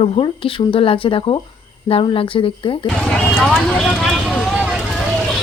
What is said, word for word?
প্রভুর কি সুন্দর লাগছে, দেখো দারুণ লাগছে দেখতে।